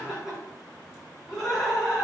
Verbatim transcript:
(no speech)